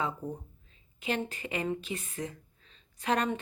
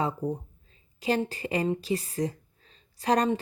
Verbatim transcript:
하고 can't am kiss 사람들